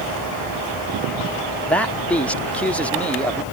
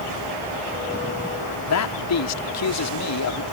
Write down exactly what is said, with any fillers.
That beast accuses me of...